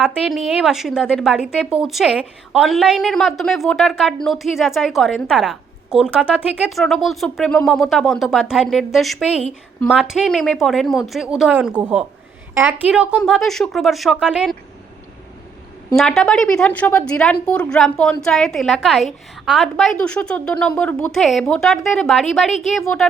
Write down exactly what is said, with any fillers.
হাতে নিয়ে বাসিন্দাদের বাড়িতে পৌঁছে অনলাইনের মাধ্যমে ভোটার কার্ড নথি যাচাই করেন তারা। কলকাতা থেকে তৃণমূল সুপ্রিমো মমতা বন্দ্যোপাধ্যায়ের নির্দেশ পেয়েই মাঠে নেমে পড়েন মন্ত্রী উদয়ন গুহ। একই রকমভাবে শুক্রবার সকালে নাটাবাড়ি বিধানসভার জিরানপুর গ্রাম পঞ্চায়েত এলাকায় আট বাই দুশো চোদ্দ নম্বর বুথে ভোটারদের বাড়ি বাড়ি গিয়ে ভোটার